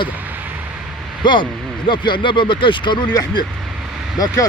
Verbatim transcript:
فاهم؟ هنا في عندنا ما كانش قانون يحميك، ما كان